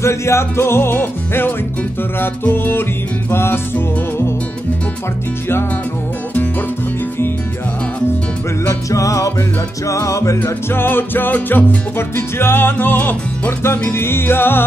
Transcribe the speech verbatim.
svegliato e ho incontrato l'invaso. Oh partigiano, portami via. Oh bella ciao, bella ciao, bella ciao, ciao, ciao. Oh partigiano, portami via.